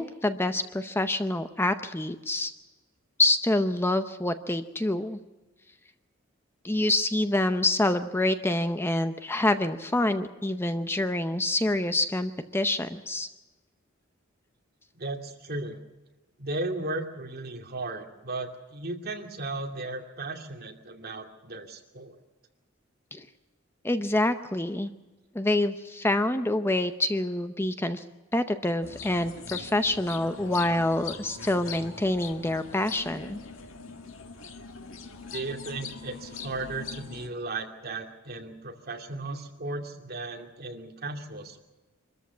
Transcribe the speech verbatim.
The best professional athletes still love what they do. You see them celebrating and having fun even during serious competitions. That's true. They work really hard, but you can tell they're passionate about their sport. Exactly. They've found a way to be competitive and professional while still maintaining their passion. Do you think it's harder to be like that in professional sports than in casual sports?